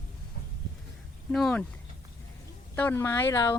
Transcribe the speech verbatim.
นู่นต้นไม้เรา